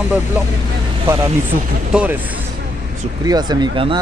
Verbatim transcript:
El blog para mis suscriptores. Suscríbase a mi canal.